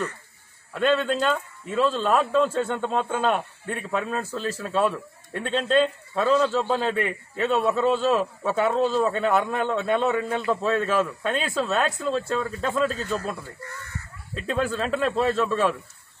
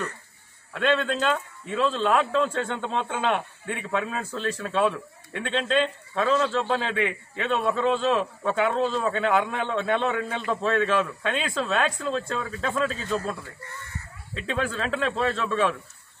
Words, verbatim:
అదేవిధంగా ఈరోజు లాక్డౌన్ చేసినంత మాత్రాన దీనికి పర్మనెంట్ సొల్యూషన్ కాదు. ఎందుకంటే కరోనా జబ్బు అనేది ఏదో ఒక రోజు ఒక అర రోజు ఒక అర నెల నెల రెండు నెలలతో పోయేది కాదు. కనీసం వ్యాక్సిన్ వచ్చే వరకు డెఫినెట్గా జబ్బు ఉంటుంది. ఎట్టి పరిస్థితి వెంటనే పోయే జబ్బు కాదు.